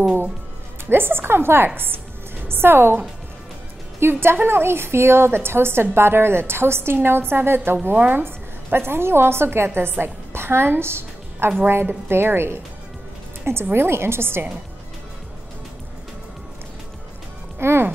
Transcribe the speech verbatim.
Ooh, this is complex. So you definitely feel the toasted butter, the toasty notes of it, the warmth, but then you also get this like punch of red berry. It's really interesting. Mmm.